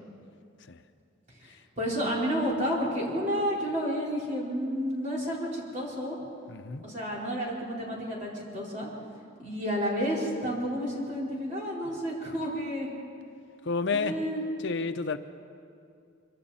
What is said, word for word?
Sí. Por eso a mí no me gustaba, porque una, yo lo veía y dije, mmm, no es algo chistoso, uh-huh. O sea, no era como temática tan chistosa, y a la vez tampoco me siento identificada, entonces como que... Como me... Eh... Sí, total.